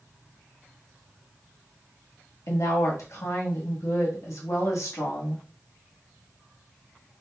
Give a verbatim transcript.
And thou art kind and good as well as strong.